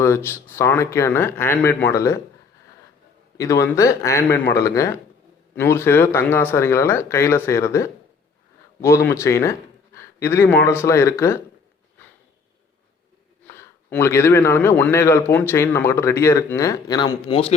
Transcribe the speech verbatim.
சாணக்கியான handmade model. இது வந்து handmade மாடலுங்க. நூறு சதவீதம் தங்க ஆசாரிகளால் கையில் செய்கிறது கோதுமை செயின். இதுலேயும் மாடல்ஸ்லாம் இருக்குது. உங்களுக்கு எது வேணாலுமே ஒன்னே கால் பவுன் செயின் நம்மக்கிட்ட ரெடியாக இருக்குங்க. ஏன்னா மோஸ்ட்லி